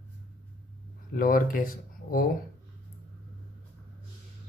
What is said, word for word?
lowercase o